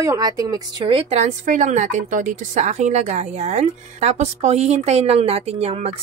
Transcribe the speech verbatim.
yung ating mixture, i-transfer lang natin to dito sa aking lagayan. Tapos po, hihintayin lang natin yung mag